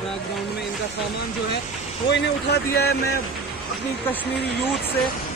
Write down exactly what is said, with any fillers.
Background में इनका सामान जो है वो इन्हें उठा दिया है। मैं अपनी कश्मीरी यूथ से